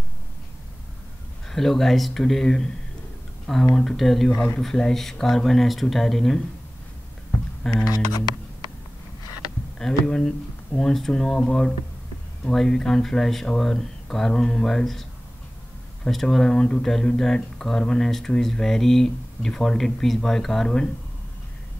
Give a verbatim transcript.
Hello guys, today I want to tell you how to flash carbon S two titanium, and everyone wants to know about why we can't flash our carbon mobiles. First of all, I want to tell you that carbon S two is very defaulted piece by carbon.